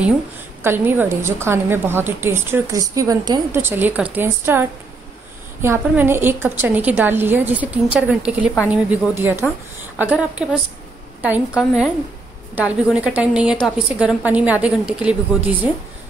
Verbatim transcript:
यूँ कलमी वड़े जो खाने में बहुत ही टेस्टी और क्रिस्पी बनते हैं। तो चलिए करते हैं स्टार्ट। यहाँ पर मैंने एक कप चने की दाल ली है जिसे तीन चार घंटे के लिए पानी में भिगो दिया था। अगर आपके पास टाइम कम है, दाल भिगोने का टाइम नहीं है, तो आप इसे गर्म पानी में आधे घंटे के लिए भिगो दीजिए।